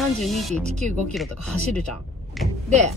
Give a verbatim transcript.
さんじゅうにてんいちきゅうごキロとか走るじゃん。で